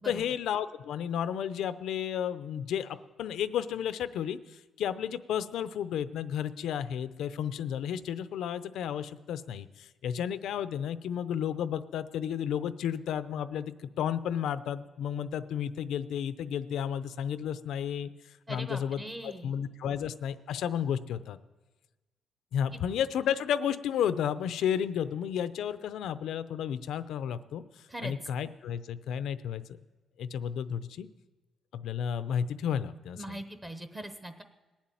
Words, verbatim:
तर हे बरोबर. लावत होतो आणि नॉर्मल जे आपले अ, जे आपण एक गोष्ट मी लक्षात ठेवली, की आपले जे पर्सनल फोटो आहेत ना, घरचे आहेत, काही फंक्शन झालं, हे स्टेटसवर लावायचं काही आवश्यकताच नाही. याच्याने काय होते ना, की मग लोकं बघतात, कधी-कधी लोकं चिडतात, मग आपल्याला ते टॉन्ट पण मारतात. मग म्हणतात, "तुम्ही इथे गेलते, इथे गेलते, आम्हाला तर सांगितलंच नाही, अरे आमच्यासोबत बापरे! संबंध ठेवायचाच नाही." अशा पण गोष्टी होतात. हां, पण या छोट्या-छोट्या गोष्टीमुळे होतात. आपण शेअरिंग करतो. मग याच्यावर कसं ना आपल्याला थोडा विचार करावा लागतो आणि खरंच. काय ठेवायचं, काय नाही ठेवायचं याच्याबद्दल थोडीशी आपल्याला माहिती ठेवायला लागते असं आहे. माहिती पाहिजे. खरंच ना.